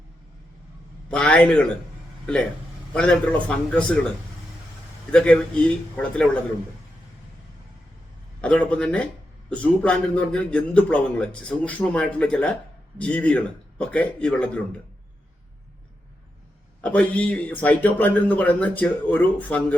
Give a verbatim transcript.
പായലുകൾ അല്ലേ, പലതരത്തിലുള്ള ഫംഗസുകൾ, ഇതൊക്കെ ഈ കുളത്തിലെ വെള്ളത്തിലുണ്ട്. അതോടൊപ്പം തന്നെ സൂ പ്ലാന്റ് എന്ന് പറഞ്ഞാൽ ജന്തുപ്ലവങ്ങൾ, സൂക്ഷ്മമായിട്ടുള്ള ചില ജീവികൾ ഒക്കെ ഈ വെള്ളത്തിലുണ്ട്. അപ്പൊ ഈ ഫൈറ്റോ പ്ലാന്റ് എന്ന് പറയുന്ന ഒരു ഫംഗസ്